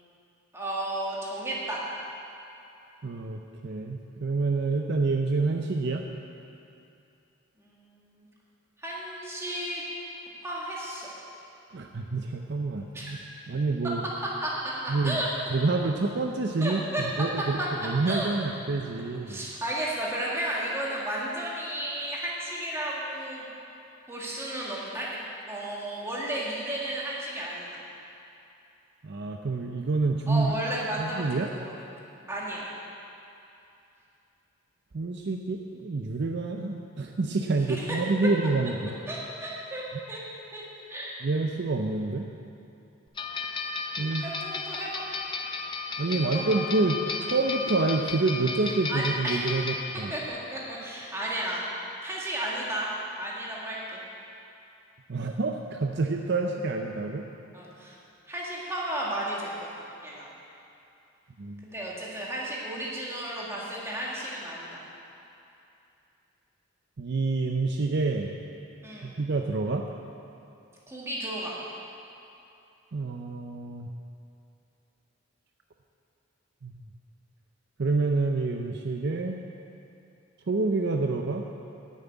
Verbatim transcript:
어, 정했다. 오케이. 그러면은 일단 이 음식은 한식이야? 음, 한식화했어. 아니, 잠깐만. 아니, 뭐, 뭐 대답을 첫 번째 질문 그렇게 맨날은 안 되지. 알겠어. 그러면 이거는 완전히 한식이라고 볼 수는 없다. 어, 원래 유래는 한식이 아니다. 아, 그럼 이거는 중 어, 원래 한식이야? 아니야. 한식이 유래가 한식이 아닌데 한식이라는 거 이해할 수가 없는데? 음. 아니 완전 그 처음부터 아예 길을 못 잡게 계속 얘기를 해봤다. 아니야, 한식이 아니다. 아니라고 할게. 어? 갑자기 또 한식이 아니다고? 어, 한식파가 많이 잡혀 얘가. 음. 근데 어쨌든 한식 오리지널로 봤을 때 한식은 아니다. 이 음식에 음. 고기가 들어가? 고기 들어가. 어... 그러면은 이 음식에 소고기가 들어가?